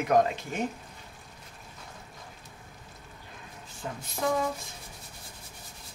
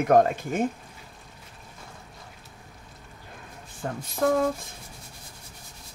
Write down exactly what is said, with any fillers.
we got like here some salt.